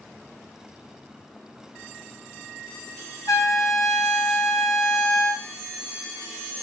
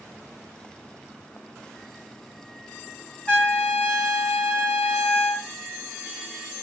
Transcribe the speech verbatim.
(no speech)